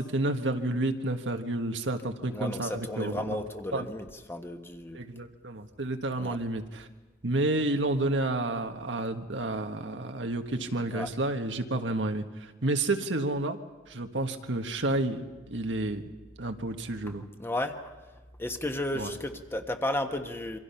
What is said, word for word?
c'était neuf virgule huit, neuf virgule sept, un truc ouais, comme ça. Ça tournait vraiment autour de la limite. Enfin, de, du... Exactement, c'était littéralement ouais. limite. Mais ils l'ont donné à, à, à, à Jokic malgré ouais. cela et j'ai pas vraiment aimé. Mais cette saison-là, je pense que Shai, il est un peu au-dessus du lot. Ouais. Est-ce que je, ouais. que tu as parlé un peu du,